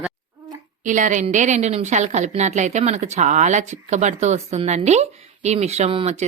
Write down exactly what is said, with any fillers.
ఇలా రెండే రెండు నిమిషాలు కలిపినట్లయితే మనకు చాలా చిక్కబడుతూ వస్తుందండి ఈ మిశ్రమం వచ్చేసి.